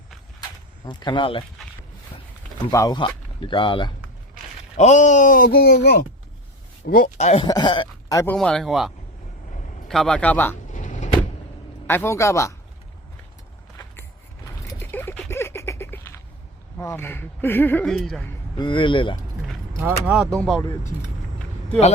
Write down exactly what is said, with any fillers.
ခဏလဲမပါဘူးခဒီကားလဲအိုးကိုကိုကိုကိုအိုင်အိုင်ဖုန်းမလဲဟိုကခါပါခါပါအိုင်ဖုန်းကပါဟာမဟုတ်ဘူးသေးတယ်သေးလေလားငါငါသုံးပေါက်လေးအထီး